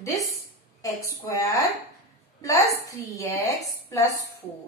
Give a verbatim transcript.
this x square plus three x plus four.